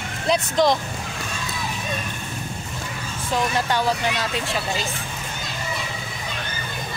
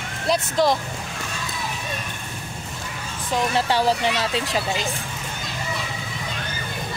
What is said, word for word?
Let's go. So, natawag na natin siya, guys.